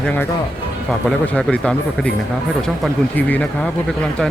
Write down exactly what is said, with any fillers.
ยังไงก็ฝากกดไลค์กดแชร์กดติดตามและกดกระดิ่งนะครับให้กับช่องปันคุณทีวีนะครับเพื่อเป็นกำลังใจ